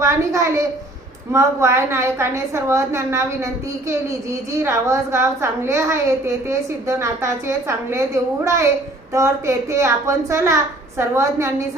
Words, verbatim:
वाणी घाले. मग वाय नायकाने सर्वज्ञांना विनंती केली, जी जी रावस गाव चांगले आहे, तेथे सिद्धनाथाचे चांगले देऊळ आहे, तर तेथे आपण चला. सर्वज्ञांनी